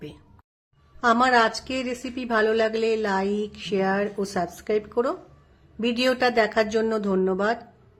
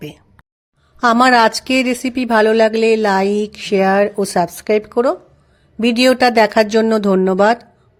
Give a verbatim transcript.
আমার আজকের রেসিপি ভালো লাগলে লাইক, শেয়ার ও সাবস্ক্রাইব করো। ভিডিওটা দেখার জন্য ধন্যবাদ।